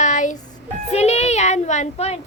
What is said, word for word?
guys. Chilean one point